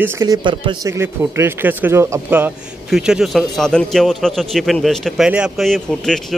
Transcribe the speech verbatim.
इसके लिए पर्पज से के लिए फुट रेस्ट का इसका जो आपका फ्यूचर जो साधन किया वो थोड़ा सा चीप एंड बेस्ट है। पहले आपका ये फुट रेस्ट जो